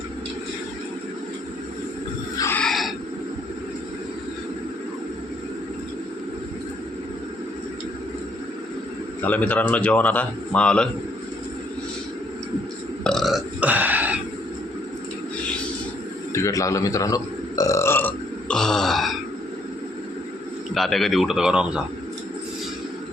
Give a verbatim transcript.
झालं मित्रांनो जेवण, आता मा आलं. तिखट लागलं मित्रांनो. दात्या कधी उठत का आमचा.